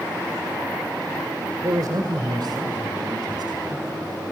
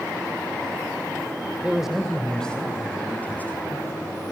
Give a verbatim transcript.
There was nothing